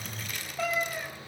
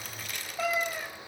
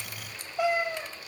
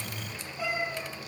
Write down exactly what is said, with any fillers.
(no speech)